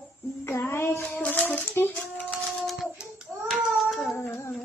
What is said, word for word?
guys